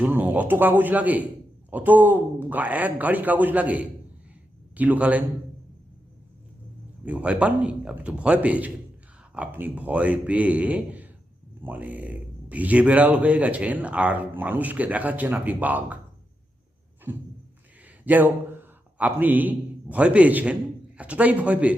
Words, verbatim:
জন্য অত কাগজ লাগে, অত এক গাড়ি কাগজ লাগে? কি লুকালেন? আপনি ভয় পাননি? আপনি তো ভয় পেয়েছেন। আপনি ভয় পেয়ে মানে ভিজে বেড়াল হয়ে গেছেন আর মানুষকে দেখাচ্ছেন আপনি বাঘ। যাই হোক, আপনি ভয় পেয়েছেন, এতটাই ভয় পেয়ে